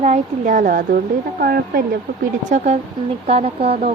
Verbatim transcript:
ആയിട്ടില്ലല്ലോ, അതുകൊണ്ട് പിന്നെ കുഴപ്പമില്ല. ഇപ്പോൾ പിടിച്ചൊക്കെ നിൽക്കാനൊക്കെ നോക്കും.